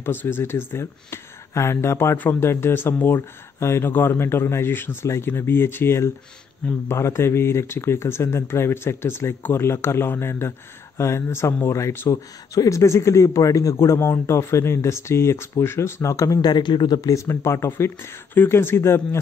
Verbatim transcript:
campus visit is there. And apart from that, there are some more uh, you know government organizations like you know B H E L, Bharat Heavy Electric Vehicles, and then private sectors like Korla, Karlon, and uh, and some more, right? So so it's basically providing a good amount of you know, industry exposures. Now coming directly to the placement part of it, so you can see the